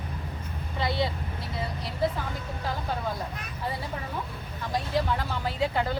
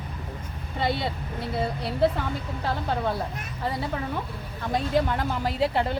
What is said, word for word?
prior, நீங்கள் எந்த சாமி கும்பிட்டாலும் பரவாயில்ல, அதை என்ன பண்ணணும், அமைதியாக மனம் அமைதியாக கடவுளை